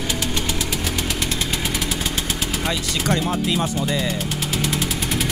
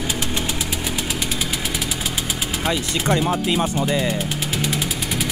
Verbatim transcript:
はい、しっかり回っていますので、